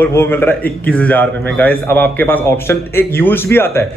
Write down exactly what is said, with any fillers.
और वो मिल रहा है इक्कीस हजार रुपए में। गाइस अब आपके पास ऑप्शन एक यूज भी आता है